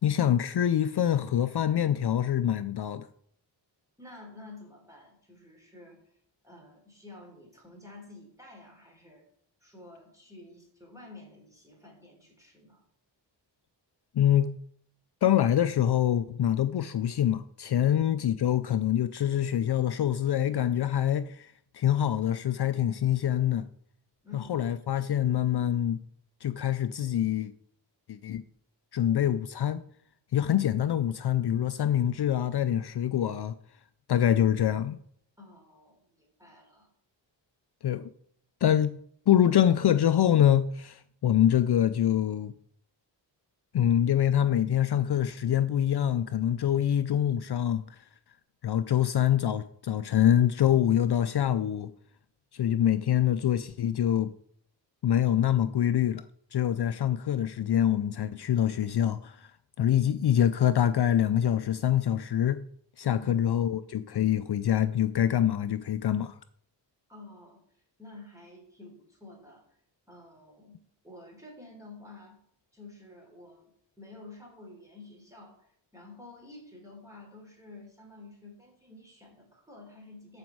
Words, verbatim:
你想吃一份盒饭面条是买不到的。那那怎么办？就是是呃，需要你从家自己带呀，还是说去一就是外面的一些饭店去吃呢？嗯，刚来的时候哪都不熟悉嘛，前几周可能就吃吃学校的寿司，哎，感觉还挺好的，食材挺新鲜的。那后嗯来发现，慢慢就开始自己准备午餐，一个很简单的午餐，比如说三明治啊，带点水果啊，大概就是这样。哦，明白了。对，但是步入正课之后呢，我们这个就。嗯，因为他每天上课的时间不一样，可能周一中午上，然后周三早早晨，周五又到下午，所以每天的作息就没有那么规律了。只有在上课的时间，我们才去到学校，然后一节一节课大概两个小时、三个小时，下课之后就可以回家，就该干嘛就可以干嘛了。哦，那还挺不错的。嗯，我这边的话，就是我没有上过语言学校，然后一直的话都是相当于是根据你选的课，它是几点。